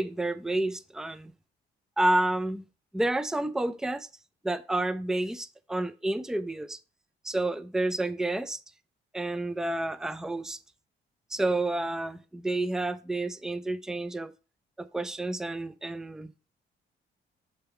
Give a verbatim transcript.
they're based on. Um, there are some podcasts that are based on interviews. So there's a guest and uh, a host. So uh, they have this interchange of, of questions and, and